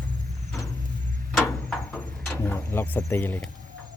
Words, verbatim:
นี่ล็อกสเตย์เลยครับ